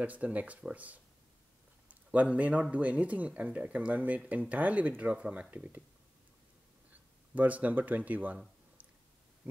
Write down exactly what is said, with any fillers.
That's the next verse. One may not do anything and one may entirely withdraw from activity. Verse number twenty-one.